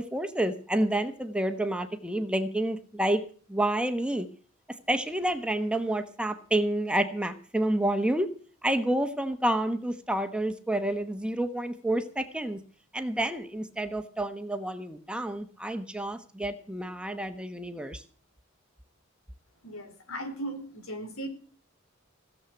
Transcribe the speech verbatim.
forces and then sit there dramatically blinking like, why me? Especially that random WhatsApp ping at maximum volume. I go from calm to startled squirrel in zero point zero point four seconds. And then instead of turning the volume down, I just get mad at the universe. Yes, I think Gen Z